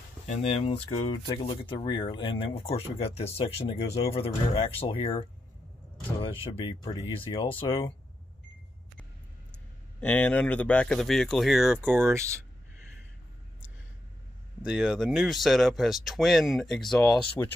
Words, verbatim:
And then let's go take a look at the rear. And then of course we've got this section that goes over the rear axle here. So that should be pretty easy also. And under the back of the vehicle here, of course, the uh, the new setup has twin exhausts, which